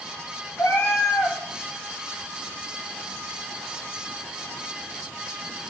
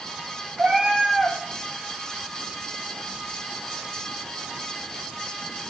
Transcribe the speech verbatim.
(no speech)